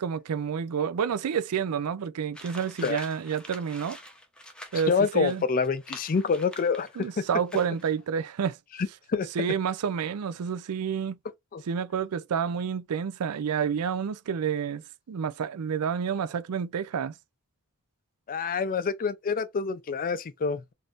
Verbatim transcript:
como que muy gore. Bueno, sigue siendo, ¿no? Porque quién sabe si sí. ya, ya terminó. Pero ya sí, como sí, por la veinticinco, ¿no? Creo. Saw cuarenta y tres. Sí, más o menos. Eso sí, sí me acuerdo que estaba muy intensa. Y había unos que les masa- le daban miedo Masacre en Texas. Ay, Masacre era todo un clásico.